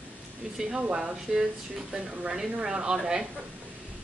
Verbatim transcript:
You see how wild she is? She's been running around all day.